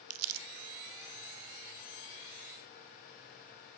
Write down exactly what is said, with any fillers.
(no speech)